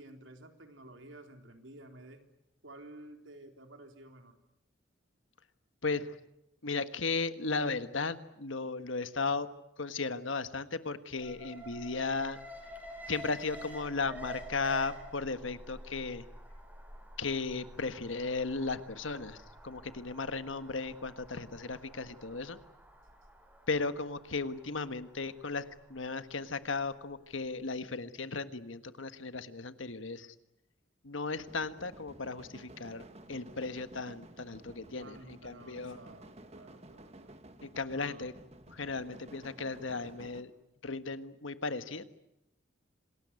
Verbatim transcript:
Y entre esas tecnologías, entre Nvidia y A M D, ¿cuál te, te ha parecido mejor? Pues mira que la verdad lo, lo he estado considerando bastante porque Nvidia siempre ha sido como la marca por defecto que, que prefiere las personas, como que tiene más renombre en cuanto a tarjetas gráficas y todo eso. Pero como que últimamente con las nuevas que han sacado, como que la diferencia en rendimiento con las generaciones anteriores no es tanta como para justificar el precio tan, tan alto que tienen. En Tan, tan cambio, avanzado, claro. en cambio la gente generalmente piensa que las de A M D rinden muy parecido